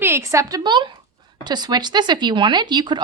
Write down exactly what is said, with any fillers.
be acceptable to switch this if you wanted. You could